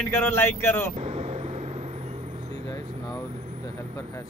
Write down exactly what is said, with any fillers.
करो, लाइक करो। See guys, now the helper has